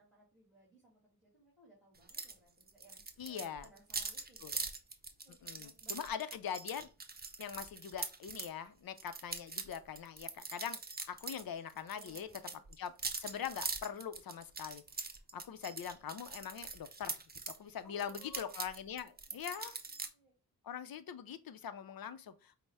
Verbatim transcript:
antara pribadi sama kerja itu mereka udah tahu banget ya berarti yang iya betul. Mm-hmm. Cuma ada kejadian yang masih juga ini ya nekat nanya juga karena ya kadang aku yang gak enakan lagi jadi tetap aku jawab sebenarnya nggak perlu sama sekali. Aku bisa bilang kamu emangnya dokter gitu. Aku bisa bilang begitu loh ke orang ini ya ya orang sini tuh begitu bisa ngomong langsung.